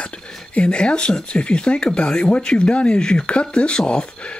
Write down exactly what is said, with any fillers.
In essence, if you think about it, what you've done is you've cut this off